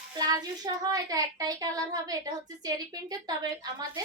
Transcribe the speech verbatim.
palazzo সহ এটা একটাই কালার হবে, এটা হচ্ছে চেরি প্রিন্টেড, তবে আমাদের